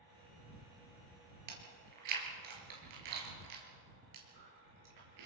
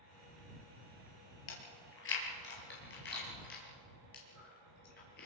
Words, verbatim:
(no speech)